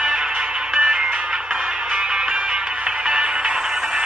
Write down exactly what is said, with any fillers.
(no speech)